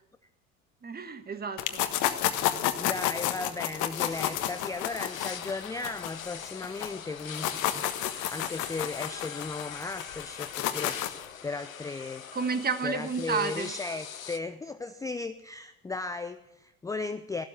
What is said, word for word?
Esatto. Dai, va bene, Diletta. Sì, allora ci aggiorniamo e prossimamente cominci- anche se esce di nuovo Masterchef oppure per altre, Commentiamo per le altre puntate. ricette. Sì, dai, volentieri.